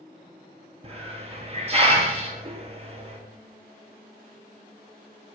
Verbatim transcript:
(no speech)